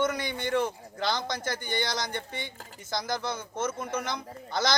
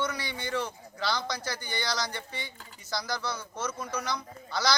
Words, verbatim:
మీరు గ్రామ పంచాయతీ చేయాలని చెప్పి ఈ సందర్భంగా కోరుకుంటున్నాం. అలా